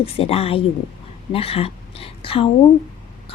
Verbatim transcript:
เสียดายอยู่นะคะเขา